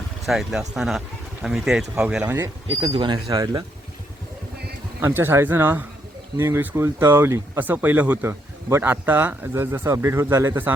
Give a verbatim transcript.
शाळेतले असताना आम्ही इथे यायचो खाऊ घ्यायला, म्हणजे एकच दुकान आहे शाळेतलं. आमच्या शाळेचं नाव न्यू इंग्लिश स्कूल तळवली असं पहिलं होतं, बट आत्ता जसं अपडेट होत झालं आहे तसं